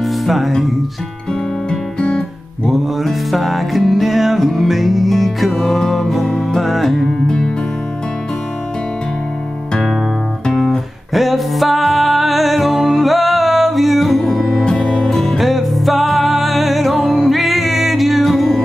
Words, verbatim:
fight. What if I could never make up my mind? If I don't love you, if I